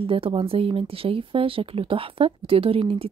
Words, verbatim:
ده طبعا زي ما انت شايفه شكله تحفه، وتقدري ان انت